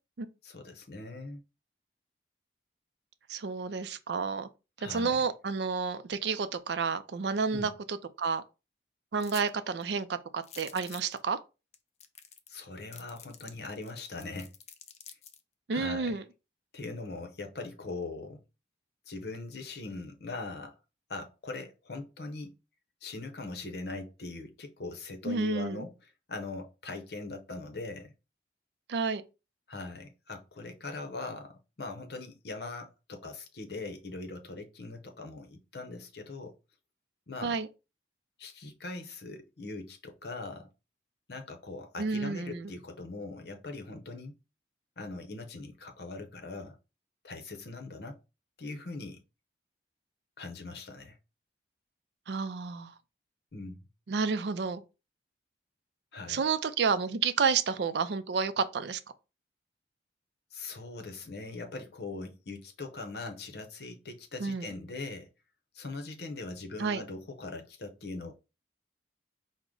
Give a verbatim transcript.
うん。そうですね。そうですか。じゃ、そはい。の、あの、出来事から、こう学うん。んだこととか、考え方の変化とかってありましたか？それはほんとにありましたね。うはい。っーん。ていうのも、やっぱりこう、自分自身が、あ、これほんとに死ぬかもしれないっていう、結構瀬う戸際ーん。の、あの、体験だったのではい。はい。あ、これからは、まあ、ほんとに山とか好きで、色々トレッキングとかも行ったんですけど、まあ、はい。引き返す勇気とか、なんかこうう諦めるっーん。ていうことも、やっぱりほんとに、あの、命に関わるから、大切なんだなっていう風に感じましたね。ああ。うん。なるほど。そはい。の時はもう引き返した方がほんとは良かったんですか？そうですね。やっぱりこう、雪とかがちらついてきたうん。時点で、その時点では自分はい。がどこから来たっていうの